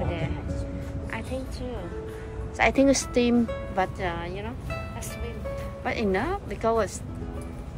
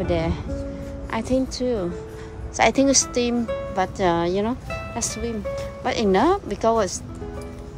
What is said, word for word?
There, I think too. So I think it's steam, but uh, you know, a swim, but enough because